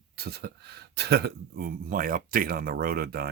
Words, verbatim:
to the to my update on the Rotodyne.